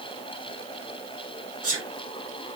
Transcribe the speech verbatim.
(no speech)